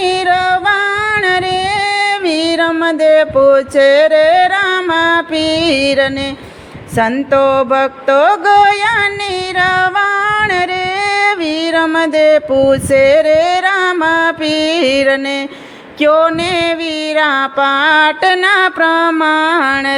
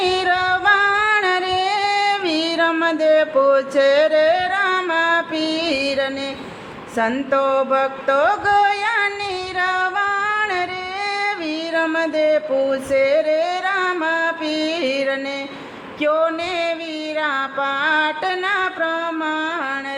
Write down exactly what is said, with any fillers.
રવાણ રે વીરમદે પૂછે રે રામા પીરને સંતો ભક્તો ગયા નિરવાણ રે વીરમદે પૂછે રે રામા પીરને ક્યો ને વીરા પાટના પ્રમાણ